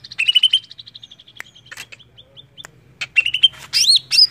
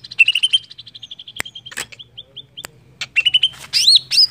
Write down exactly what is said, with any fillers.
(no speech)